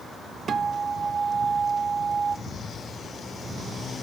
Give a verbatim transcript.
(no speech)